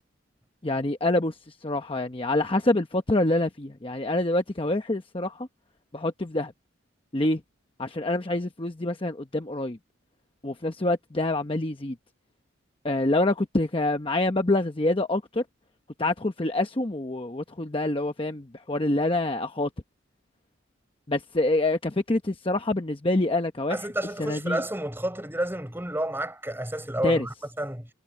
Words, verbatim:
يعني انا بص الصراحه، يعني على حسب الفتره اللي انا فيها. يعني انا دلوقتي كواحد الصراحه بحط في ذهب. ليه؟ عشان انا مش عايز الفلوس دي مثلا قدام قريب، وفي نفس الوقت الذهب عمال يزيد. آه لو انا كنت كا- معايا مبلغ زياده اكتر، كنت هدخل في الاسهم و- وادخل ده اللي هو فاهم بحوار اللي انا اخاطر. بس آه كفكره الصراحه بالنسبه لي انا بس انت كواحد عشان تخش في الصناديق. الاسهم وتخاطر دي لازم يكون اللي هو معاك اساس الاول، معاك دارس. مثلا